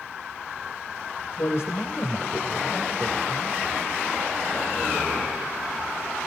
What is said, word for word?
What is the matter?